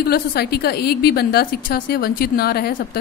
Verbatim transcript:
society का एक भी बंदा शिक्षा से वंचित ना रहे, सब तक